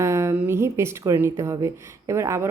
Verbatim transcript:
মিহি পেস্ট করে নিতে হবে। এবার আবার